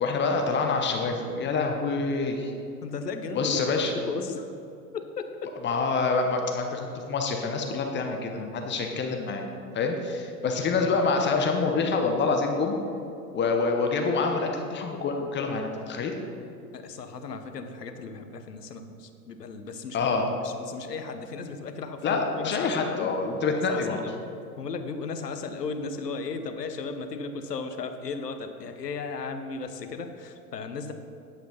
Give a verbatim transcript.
واحنا بقى طلعنا على الشواف، يا لهوي. انت هتلاقي الجنينه بص يا كلها باشا، مفتوحه بس. ما ما ما انت كنت في مصيف، فالناس كلها بتعمل كده، محدش هيتكلم معاك، فاهم؟ بس في ناس بقى مع ساعه شموا الريحه والله العظيم جم و- و- وجابوا معاهم الاكل بتاعهم وكلوا وكلوا معانا، انت متخيل؟ صراحة على فكرة من الحاجات اللي بحبها في الناس هنا في مصر بيبقى ال- بس مش اي مش اه بس مش اي حد، في ناس بتبقى كده حرفيا لا مش ناس اي عسل. حد، اه انت ناس بتنقي عسل قوي. برضه. بقول لك بيبقوا ناس عسل قوي، الناس اللي هو ايه، طب ايه يا شباب ما تيجي ناكل سوا، مش عارف ايه اللي هو، طب ايه يا عمي بس كده. فالناس